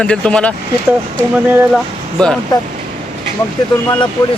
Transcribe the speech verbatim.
दिलं तुम्हाला तिथं कुंभमेळ्याला म्हणतात. मग तिथून मला पोलीस